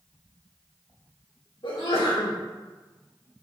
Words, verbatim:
(no speech)